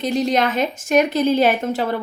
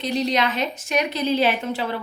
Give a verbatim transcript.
केलेली आहे, शेअर केलेली आहे तुमच्याबरोबर.